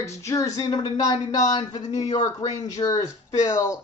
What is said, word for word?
Jersey number to ninety-nine for the New York Rangers, Phil